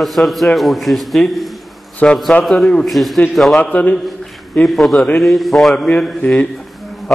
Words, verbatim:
Srce очисти сърцата ни, очисти телата ни и подари ни Твоя мир и